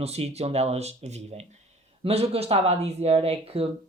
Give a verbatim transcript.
no sítio onde elas vivem. Mas o que eu estava a dizer é que